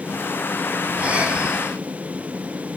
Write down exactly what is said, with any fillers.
(no speech)